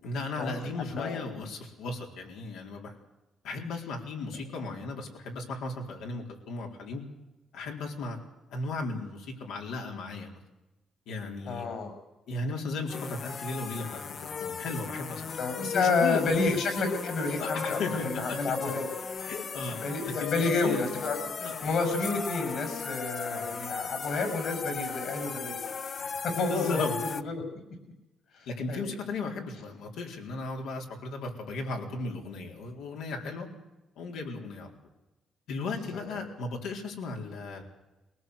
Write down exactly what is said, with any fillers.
لأ أنا على قديمه شوية وس وسط، يعني إيه، يعني ما ب باحب أسمع فيه موسيقى معيّنة بس باحب أسمعها مثلًا في أغاني أم كلثوم وعبد الحليم، أحب أسمع أنواع من الموسيقى معلّقة معايا مثلًا، يعني آه. يعني مثلًا زي الموسيقى بتاعة ألف ليلة وليلة بتاعة أم كلثوم، حلوة باحب أسمعها، أنت بس مش كل بليغ، الأغاني. شكلك بتحب بليغ حمدي أكتر من عبد الحليم حافظ. آه، بلي لكن مش بليغاوي كل هُم مقسومين اتنين ناس عبد الوهاب وناس بليغ زي أهلي وزمالك. بالضبط. بالنسبة لهم لكن في أيوه. موسيقى تانية ما باحبش ما ما اطيقش إن أنا أقعد بقى أسمع كل ده ب فباجيبها على طول من الأغنية، أ أغنية حلوة أقوم جايب الأغنية على طول. دلوقتي بقى ما باطيقش أسمع ال